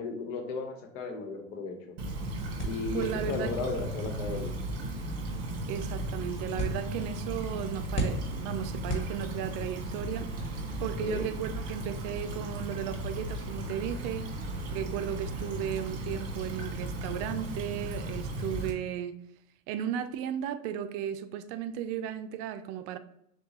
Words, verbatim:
no te vas a sacar el mayor provecho. Y pues la verdad que... Exactamente, la verdad es que en eso nos parece, vamos, se parece nuestra trayectoria, porque yo recuerdo que empecé con lo de los folletos, como te dije, recuerdo que estuve un tiempo en un restaurante, estuve en una tienda, pero que supuestamente yo iba a entrar como para